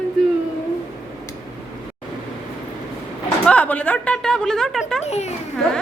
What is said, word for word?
বলে দাও টাটা, বলে দাও টাটা।